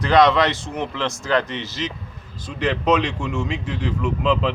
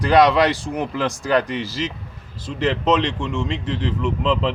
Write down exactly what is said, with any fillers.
travaille sur un plan stratégique, sur des pôles économiques de développement